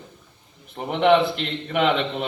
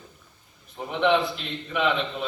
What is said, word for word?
Слободарський градик.